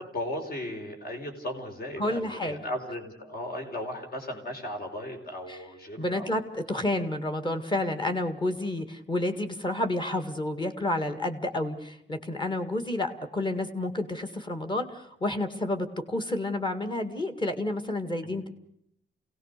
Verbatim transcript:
بتبوظي أي نظام غذائي بقى كل ب حاجة. قبل أنت آه، أي لو واحد مثلًا ماشي على diet أو gym بنطلع أو ت تخان من رمضان فعلًا، أنا وجوزي ولادي بصراحة بيحافظوا وبياكلوا على القد أوي، لكن أنا وجوزي لأ، كل الناس ممكن تخس في رمضان، وإحنا بسبب الطقوس اللي أنا باعملها دي تلاقينا مثلًا زايدين ت